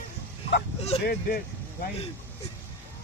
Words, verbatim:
Dead, dead, right.